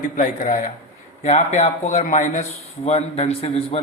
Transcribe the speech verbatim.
Multiply कराया। यहाँ पे आपको अगर माइनस वन ढंग से विजिबल